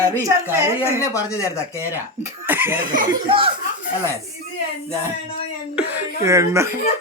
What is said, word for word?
പറഞ്ഞു തരുന്ന കേര അല്ലേ എണ്ണ